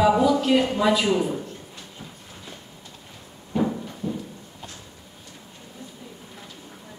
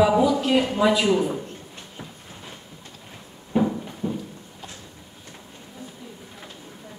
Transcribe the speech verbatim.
Обработки мочой.